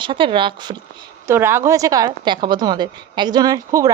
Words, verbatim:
সাথে রাগ ফ্রি। তো রাগ হয়েছে কার দেখাবো তোমাদের। একজনের খুব